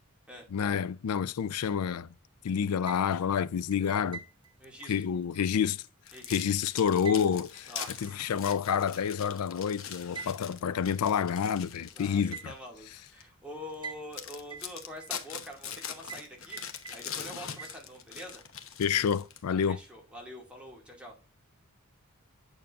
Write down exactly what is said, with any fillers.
É, né? Não, mas como que chama? Que liga lá a água lá, que desliga a água? Re- registro. O registro. Registro Registro. estourou. Aí teve que Nossa. chamar o cara às dez horas da noite, o apart- apartamento alagado, velho. Ah, você Terrível, tá cara. maluco. Ô, ô, Du, a conversa tá boa, cara, mas vou ter que dar uma saída aqui. Aí depois eu volto a conversar de novo, beleza? Fechou. Valeu. Fechou. Valeu, falou, tchau, tchau.